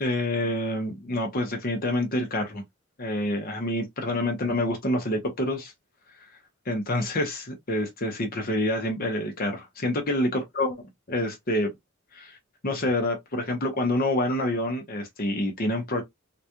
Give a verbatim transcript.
Eh, no, pues definitivamente el carro. Eh, a mí personalmente no me gustan los helicópteros, entonces, este, sí preferiría siempre el, el carro. Siento que el helicóptero, este, no sé, ¿verdad? Por ejemplo, cuando uno va en un avión, este, y tiene un problema